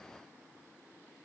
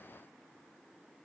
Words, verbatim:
(no speech)